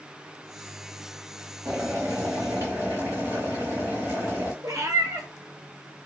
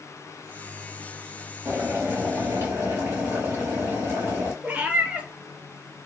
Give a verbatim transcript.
(no speech)